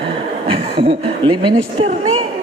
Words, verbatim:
Li minister nih